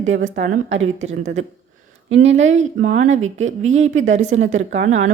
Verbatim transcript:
தேவஸ்தானம் அறிவித்திருந்தது. இந்நிலையில் மாணவிக்கு விஐபி தரிசனத்திற்கான அனு